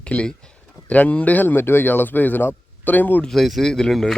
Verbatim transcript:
ബാക്കിൽ രണ്ട് ഹെൽമെറ്റ് വയ്ക്കാനുള്ള സ്പേസിന് അത്രയും ബൂട്ട് സൈസ് ഇതിലുണ്ട്.